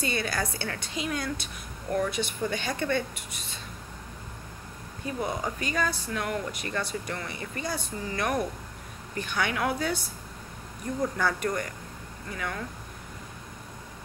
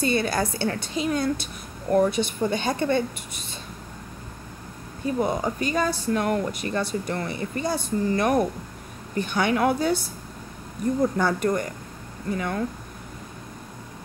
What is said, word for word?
see it as entertainment or just for the heck of it. Just, people, if you guys know what you guys are doing, if you guys know behind all this, you would not do it, you know.